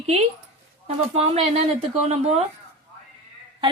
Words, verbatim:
இன்னைக்கு நம்ம ஃபார்ம்ல என்ன எடுத்துக்கோ நம்ம